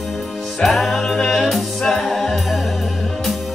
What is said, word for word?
sad and sad.